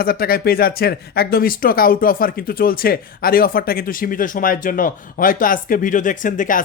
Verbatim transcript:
হাজার টাকায় পেয়ে যাচ্ছেন একদম স্টক আউট অফার কিন্তু চলছে। আর এই অফারটা কিন্তু সীমিত সময়ের জন্য। হয়তো আজকে ভিডিও দেখছেন দেখে